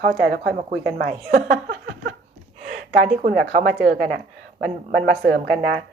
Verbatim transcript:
เข้าใจแล้วค่อยมาคุยกันใหม่ การที่คุณกับเขามาเจอกันอ่ะมันมันมาเสริมกันนะ